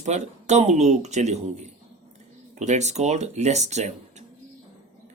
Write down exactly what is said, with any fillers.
पर कम लोग चले होंगे, तो दैट्स कॉल्ड लेस ट्रैवल्ड।